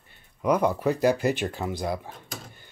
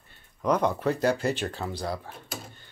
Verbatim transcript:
I love how quick that picture comes up.